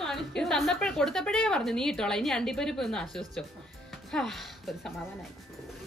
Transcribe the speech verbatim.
ഇത് തന്നപ്പോഴേ കൊടുത്തപ്പോഴേ പറഞ്ഞു നീ ഇട്ടോളാം, ഇനി അണ്ടിപ്പരിപ്പ് ഒന്ന് ആശ്വസിച്ചോ. ഒരു സമാധാനമായി.